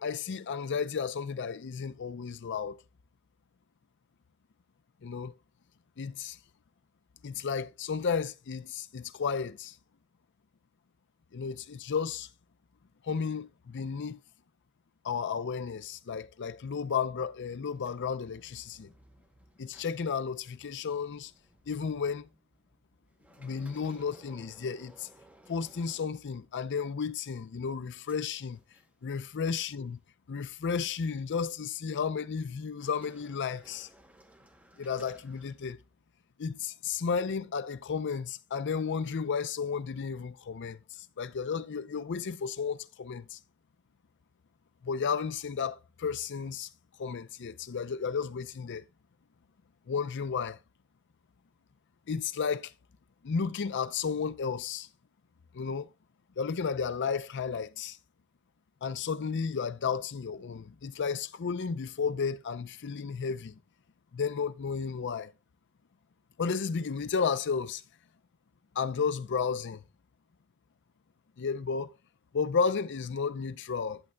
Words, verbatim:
I see anxiety as something that isn't always loud. You know, it's it's like sometimes it's it's quiet. You know, it's it's just humming beneath our awareness, like like low background uh, low background electricity. It's checking our notifications even when we know nothing is there. It's posting something and then waiting, you know, refreshing, refreshing, refreshing, just to see how many views, how many likes it has accumulated. It's smiling at a comment and then wondering why someone didn't even comment. Like you're just you're, you're waiting for someone to comment, but you haven't seen that person's comment yet. So you're just, you're just waiting there, wondering why. It's like looking at someone else, you know, you're looking at their life highlights and suddenly you are doubting your own. It's like scrolling before bed and feeling heavy, then not knowing why. Honestly speaking, we tell ourselves, I'm just browsing. Yeah, but, but browsing is not neutral.